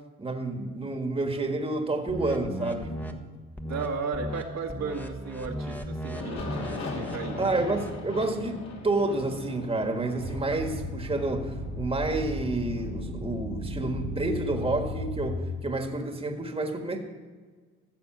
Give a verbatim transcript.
na, no meu gênero top one, sabe? Da hora. Quais, quais bandas, assim, o artista, assim, que... Ah, eu gosto, eu gosto de todos, assim, cara, mas, assim, mais puxando o mais... o estilo dentro do rock que eu, que eu mais curto, assim, eu puxo mais pro metal.